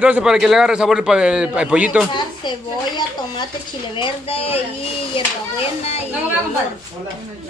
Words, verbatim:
Entonces, para que le agarre sabor el, el, el pollito. Le vamos a echar cebolla, tomate, chile verde y hierbabuena y...